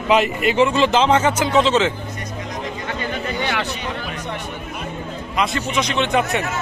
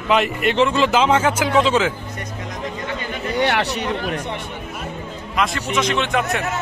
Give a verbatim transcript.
ভাই এই গরুগুলোর দাম হাঁকাচ্ছেন কত করে? আশি পঁচাশি করে চাচ্ছেন।